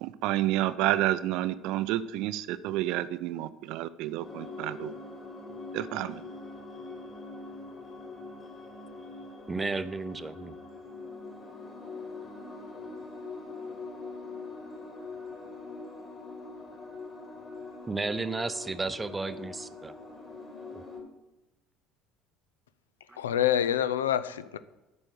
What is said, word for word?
اون پایینیا بعد از نانی تا اونجا تو این سه تا بگردید، این مافیا رو پیدا کنید. فردا بفرمایید. مرلین جان مرلین هستی؟ بچه ها باگ نیست. آره یه دقیقه ببخشید.